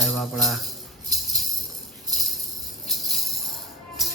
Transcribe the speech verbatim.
આપણા